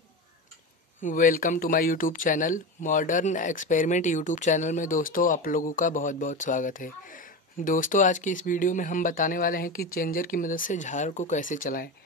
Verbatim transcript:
Welcome to my YouTube channel modern experiment YouTube channel में दोस्तों आप लोगों का बहुत बहुत स्वागत है। दोस्तों आज की इस वीडियो में हम बताने वाले हैं कि चेंजर की मदद से झार को कैसे चलाएं।